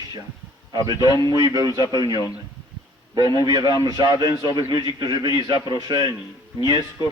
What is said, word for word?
aby dom mój był zapełniony. Bo mówię wam, żaden z owych ludzi, którzy byli zaproszeni, nie skosztuje